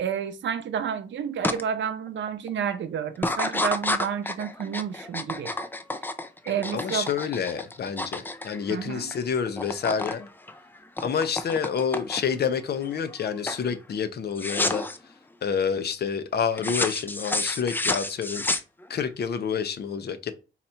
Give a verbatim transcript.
e, sanki daha diyorum ki acaba ben bunu daha önce nerede gördüm? Sanki ben bunu daha önceden tanıyormuşum gibi. E, Ama mesela şöyle bence yani hı yakın hı, hissediyoruz vesaire. Ama işte o şey demek olmuyor ki yani sürekli yakın oluyor ya da e, işte aa ruh eşim aa, sürekli atıyorum kırk yılı ruh eşim olacak.